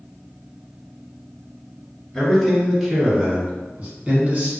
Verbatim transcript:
Everything in the caravan was indistinct.